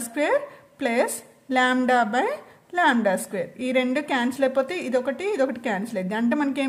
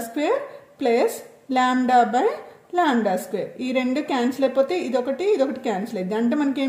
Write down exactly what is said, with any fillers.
Square plus lambda by lambda square. ఈ రెండు cancel అయిపోతే ఇదొకటి ఇదొకటి క్యాన్సిల్ అయింది. అంటే మనకి